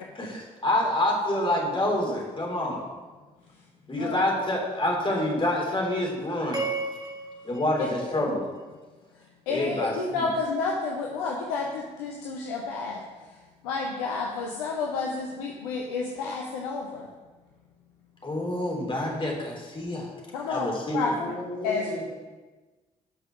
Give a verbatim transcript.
I, I feel like dozing. Come on. Because I t- I'm telling you, something is brewing. The water's in trouble. And you know, there's nothing with what? You got this, this too shall pass. My God, for some of us, it's, we, we, it's passing over. Oh, Bada Casilla. Come on, prophet.